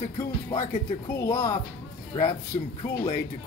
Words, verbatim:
the Kuhn's Market to cool off, grab some Kool-Aid to